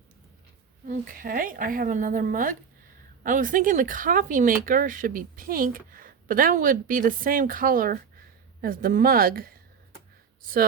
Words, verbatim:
Okay, I have another mug. I was thinking the coffee maker should be pink, but that would be the same color as the mug. So